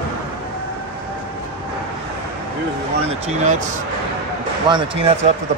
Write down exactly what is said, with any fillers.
Do is we line the T-nuts, line the T-nuts up to the